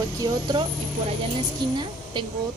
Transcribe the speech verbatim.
Aquí otro, y por allá en la esquina tengo otro.